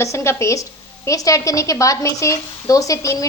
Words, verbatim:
लहसुन का paste paste add करने के बाद मैं इसे दो से तीन मिनट